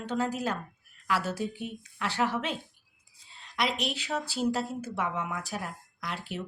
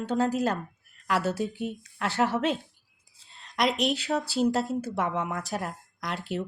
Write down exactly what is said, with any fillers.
সান্ত্বনা দিলাম, আদতে কি আশা হবে? আর এই সব চিন্তা কিন্তু বাবা মা ছাড়া আর কেউ